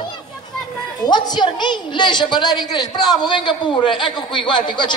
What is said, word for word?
What's your name? Lei sa parlare inglese, bravo, venga pure. Ecco qui, guardi, qua c'è